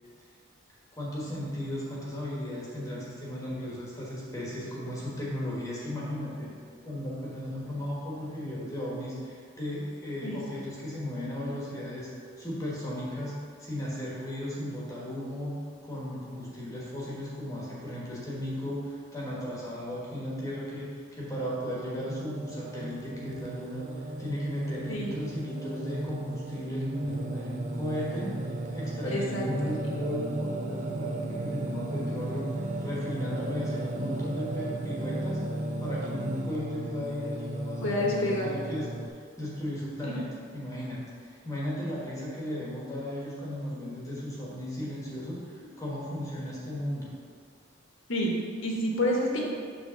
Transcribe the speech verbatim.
¿Cuántos sentidos, cuántas habilidades tendrá el sistema nervioso de estas especies? ¿Cómo es su tecnología? Es que imagínate, cuando las personas han tomado fotos y videos de ovnis, de eh, objetos que se mueven a velocidades supersónicas, sin hacer ruido, sin botar humo, con combustibles fósiles, como hace, por ejemplo, este mico tan atrasado aquí en la Tierra, que, que para poder llegar a su satélite, que es la Luna, tiene que meter Sí, litros y litros de combustible como en un cohete, extrayendo exacto. Y el mismo petróleo, refinándolo y haciendo un montón de pe- piruetas para que un cohete pueda ir allí nomás a pueda la despegar. que es destruir su planeta. Imagínate. Imagínate la risa que le debemos dar a ellos cuando nos ven desde sus ovnis silenciosos, cómo funciona este mundo. Sí, y sí, por eso es que